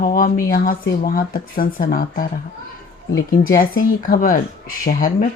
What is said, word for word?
हवा में यहाँ से वहाँ तक सनसनाता रहा, लेकिन जैसे ही खबर शहर में